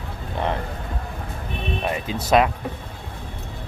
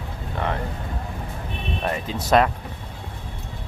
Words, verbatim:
Rồi. Đây, chính xác.